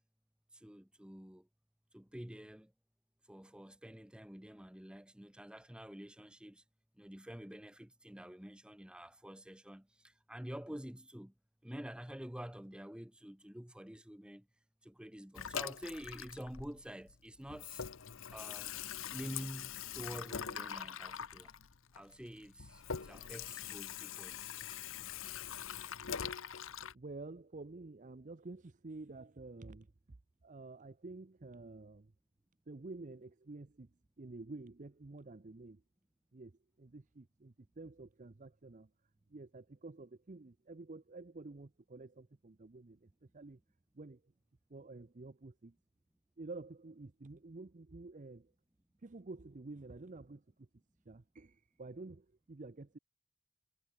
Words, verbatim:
to to to pay them for for spending time with them and the likes, you know, transactional relationships, you know, the friend with benefit thing that we mentioned in our first session, and the opposite too. Men that actually go out of their way to to look for these women to create this bond. So I would say it- it's on both sides. It's not um, leaning towards one gender in particular. I would say it's it affects both equally. Well, for me, I'm just going to say that um, uh, I think uh, the women experience it in a way that more than the men. Yes, in this shift, in the terms of transactional. Yes, that because of the feelings, everybody everybody wants to collect something from the women, especially when it's for uh, the opposite. A lot of people is the when people uh, people go to the women. I don't know how I'm going to put it, Sha, but I don't know if you are getting.